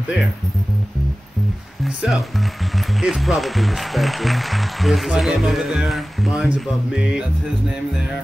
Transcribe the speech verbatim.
there. So, it's probably respected. His my name over there. Mine's above me. That's his name there.